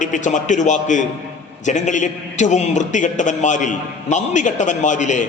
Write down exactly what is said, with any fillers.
പഠിപ്പിച്ച മറ്റൊരു വാക്ക് ജനങ്ങളിൽ ഏറ്റവും വൃത്തികെട്ടവന്മാരിൽ നന്ദി കെട്ടവന്മാരിലെ